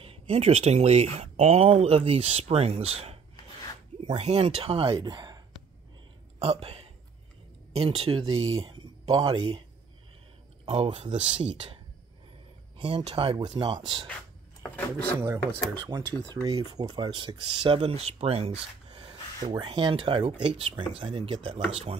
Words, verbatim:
Interestingly, all of these springs were hand tied up into the body of the seat. Hand tied with knots. Every single there, what's there? One, two, three, four, five, six, seven springs that were hand tied. Oh, eight springs. I didn't get that last one.